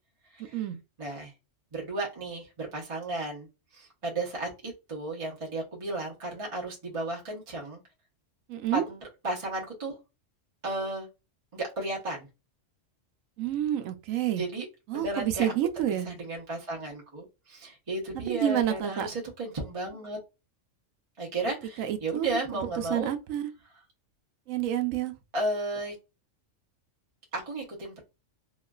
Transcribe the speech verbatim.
Mhm. Nah, berdua nih, berpasangan. Pada saat itu yang tadi aku bilang karena arus di bawah kenceng, Mhm. partner pasanganku tuh, eee, nggak kelihatan. Mmm, oke. Jadi Oh, kok beneran bisa kayak aku gitu ya? terpisah dengan pasanganku. Ya itu Tapi dia, gimana ternyata Kakak? arusnya tuh kenceng banget. Akhirnya, Ketika ya itu udah mau nggak keputusan mau apa yang diambil? eee, aku ngikutin pe